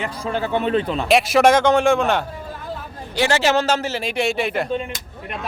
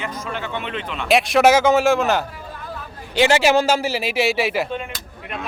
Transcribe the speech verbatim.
একশো টাকা কম লইতো না, একশো টাকা কম লইব না। এটা কেমন দাম দিলেন? এইটা এইটা এইটা